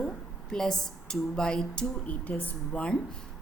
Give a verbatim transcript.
plus two by two, it is one.